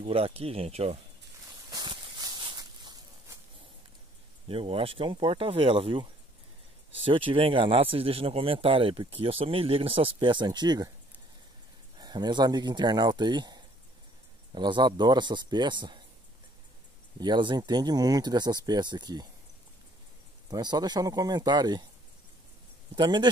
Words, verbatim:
Segurar aqui, gente, ó. Eu acho que é um porta-vela, viu? Se eu tiver enganado, vocês deixam no comentário aí, porque eu sou meio leigo nessas peças antigas. As minhas amigas internautas aí, elas adoram essas peças. E elas entendem muito dessas peças aqui. Então é só deixar no comentário aí. E também deixa